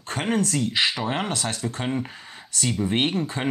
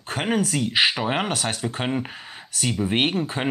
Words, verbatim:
können sie steuern, das heißt, wir können sie bewegen, können